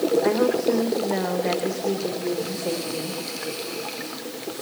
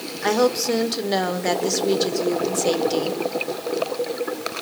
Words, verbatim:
I hope soon to know that this reaches you in safety.